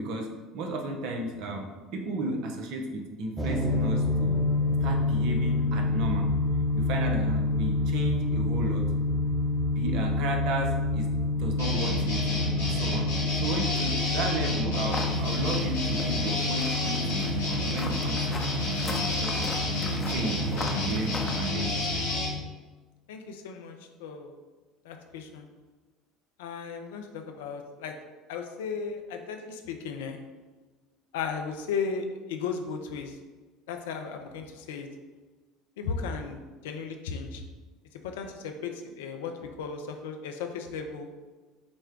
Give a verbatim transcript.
because most often times um, people will associate with influencing us to start behaving abnormal. You find out that we change a whole lot. The uh, characters is does not want it, and so on. So when you to that level, uh, I would love you to give your Thank you so much for that question. I'm going to talk about, like, I would say, hypothetically speaking, eh, I would say it goes both ways. That's how I'm going to say it. People can genuinely change. It's important to separate uh, what we call surface, uh, surface level